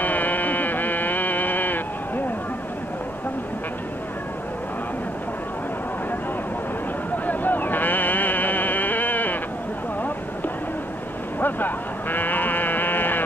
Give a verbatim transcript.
What's that?